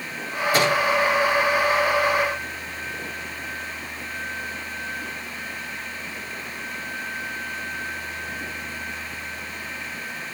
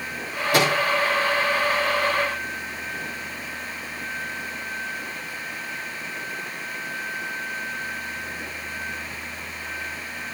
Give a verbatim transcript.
(no speech)